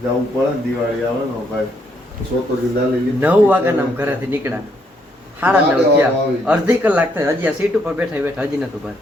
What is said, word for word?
જવું પડે દિવાળી આવે ને ભાઈ સોતો જિલ્લા લઈ નવ વાગ્યા ઘરેથી નીકળ્યા સાડા નવ થયા અડધી કલાક થઈ હજી આ સીટ ઉપર બેઠા બેઠા હજી નતું ભાઈ